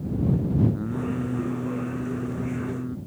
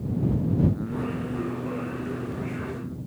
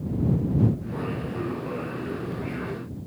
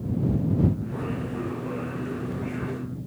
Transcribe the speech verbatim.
(no speech)